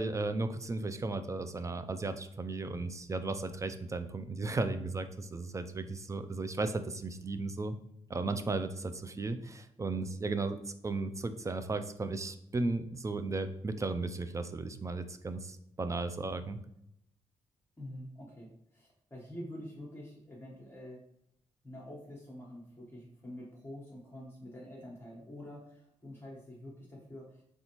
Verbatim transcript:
Äh, nur kurz Info, ich komme halt aus einer asiatischen Familie und ja, du hast halt recht mit deinen Punkten, die du gerade eben gesagt hast. Das ist halt wirklich so, also ich weiß halt, dass sie mich lieben so, aber manchmal wird es halt zu viel. Und ja genau, um zurück zu deiner Frage zu kommen, ich bin so in der mittleren Mittelklasse, würde ich mal jetzt ganz banal sagen. Mhm, okay. Weil hier würde ich wirklich eventuell eine Auflistung machen, wirklich von mit Pros und Cons mit deinen Eltern teilen. Oder du entscheidest dich wirklich dafür,